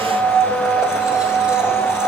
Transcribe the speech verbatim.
(no speech)